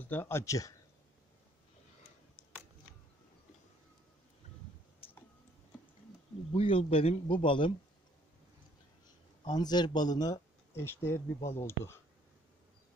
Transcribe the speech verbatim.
da acı. Bu yıl benim bu balım Anzer balına eşdeğer bir bal oldu.